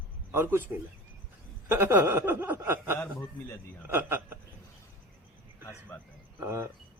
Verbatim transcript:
और कुछ मिला? प्यार बहुत मिला जी, हाँ खास बात है।